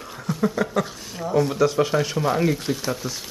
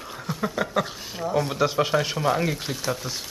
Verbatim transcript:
Und das wahrscheinlich schon mal angeklickt hat, das